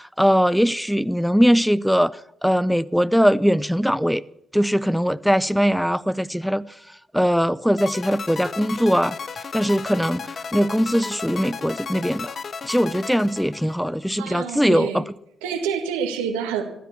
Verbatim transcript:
呃，也许你能面试一个，呃，美国的远程岗位，就是可能我在西班牙或者在其他的呃，或者在其他的国家工作啊，但是可能那个公司是属于美国这那边的。其实我觉得这样子也挺好的，就是比较自由，呃，不对，这这也是一个很